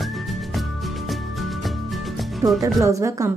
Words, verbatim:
Total blouse work complete.